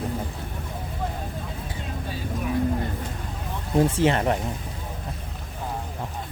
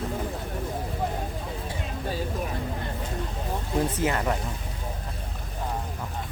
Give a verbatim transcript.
เงินสี่หาร้อย